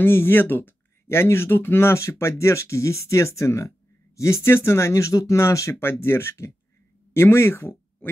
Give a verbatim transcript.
Они едут, и они ждут нашей поддержки, естественно. Естественно, они ждут нашей поддержки. И мы их